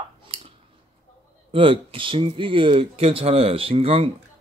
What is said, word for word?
예, 신, 이게 괜찮아요. 신강